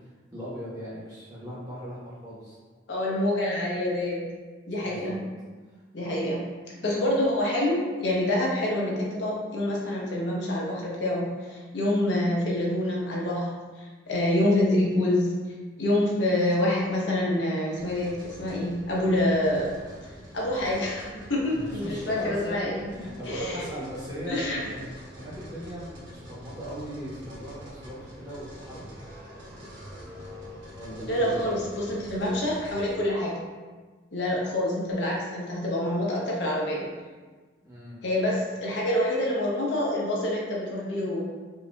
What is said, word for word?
الأبيض يعني مش لا البحر الأحمر خالص. آه، الموجة العالية ديّة، دي حقيقة، بالضبط. دي حقيقة. بس برضه هو حلو، يعني دهب حلوة إنّك أنت تقعد يوم مثلًا في الممشى على البحر بتاعه، يوم في اللاجونة على البحر، آآ يوم في الthree pools، يوم في واحة مثلًا اسمها إيه ديّة، اسمها إيه؟ أبو ل أبو حاجة مش لأ فاكرة بس اسمها إيه. طب أقول لِك على حاجة، بس هي هناك الدنيا مش ملخبطة أوي في موضوع المواصلات وكده والزحمة والّا والّا لا، لا إيه؟ خالص، بُص أنت في الممشى حواليك كل حاجة، لا، لأ خالص، أنت بالعكس أنت هتبقى مرمطة أكتر في العربية. إمم. هي بس الحاجة الوحيدة اللي مرمطة الباص اللي أنت بتروح بيه و